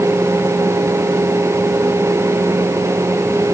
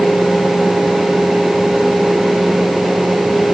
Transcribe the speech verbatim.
(no speech)